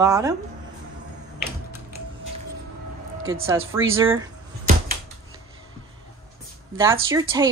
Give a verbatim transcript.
Bottom. Good size freezer. That's your table.